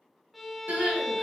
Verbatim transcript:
(no speech)